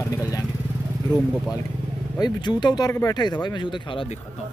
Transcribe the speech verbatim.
निकल जाएंगे रूम गोपाल के। भाई जूता उतार के बैठा ही था भाई, मैं जूते के हालात दिखाता हूँ।